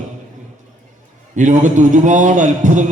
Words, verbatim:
ഈ ലോകത്ത് ഒരുപാട് അത്ഭുതങ്ങൾ